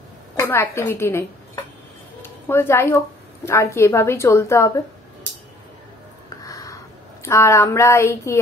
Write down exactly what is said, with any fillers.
কোনো অ্যাক্টিভিটি নেই। ওই যাই হোক আর কি, এভাবেই চলতে হবে। আর আমরা এই কি